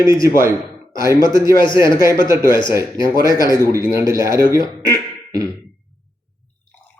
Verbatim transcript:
എണീച്ച് പായും. അമ്പത്തഞ്ച് വയസ്സ്, എനിക്ക് അമ്പത്തെട്ട് വയസ്സായി. ഞാൻ കുറേ കാലം ഇത് കുടിക്കുന്നു, കണ്ടില്ല ആരോഗ്യം.